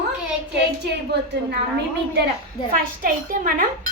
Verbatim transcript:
Cake చేయబోతున్నాం మేమిద్దరం. First అయితే మనం